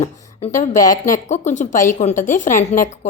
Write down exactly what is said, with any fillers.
అంటే back neck కొంచెం పైకి ఉంటుంది, ఫ్రంట్ నెక్